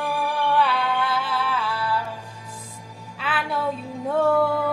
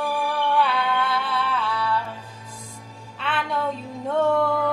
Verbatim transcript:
I know you know.